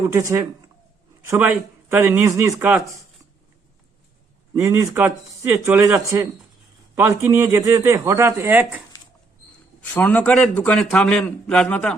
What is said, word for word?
উঠেছে। সবাই তাদের নিজ নিজ কাজ নিজ নিজ কাজে চলে যাচ্ছে। পালকি নিয়ে যেতে যেতে হঠাৎ এক স্বর্ণকারের দোকানে থামলেন রাজমাতা।